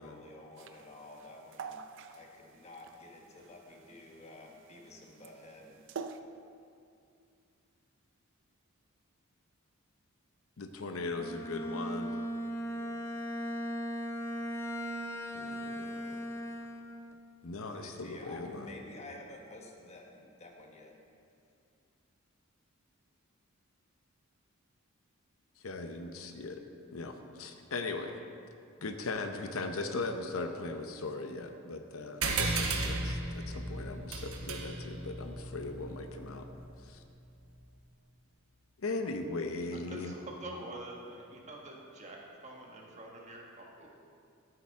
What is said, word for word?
The Tornado's a good one. No, it's still a good one. Maybe I haven't posted that, that one yet. Yeah, I didn't see it. You know. Anyway, good times, good times. I still haven't started playing with Sora yet, but uh, at some point I'm going to start doing that too, but I'm afraid it won't make him out. Anyway.